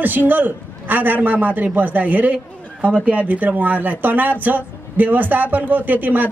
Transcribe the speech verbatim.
single आधारमा मात्रै बस्दाखेरि अब त्यहाँभित्र उहाँहरूलाई तनाव छ, व्यवस्थापनको त्यति मात्र